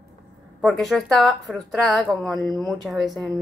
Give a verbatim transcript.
Porque yo estaba frustrada, como muchas veces en mi